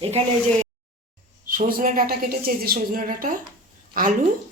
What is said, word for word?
এখানে যে সজনা ডাঁটা কেটেছে, যে সজনা ডাঁটা, আলু